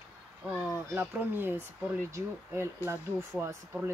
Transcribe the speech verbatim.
Euh, la première, c'est pour le Dieu, et la deux fois, c'est pour le